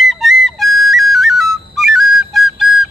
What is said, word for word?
(no speech)